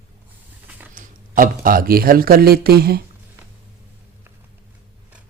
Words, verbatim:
अब आगे हल कर लेते हैं।